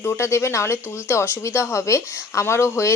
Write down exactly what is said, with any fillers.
ডোটা দেবে, না হলে তুলতে অসুবিধা হবে। আমারও হয়ে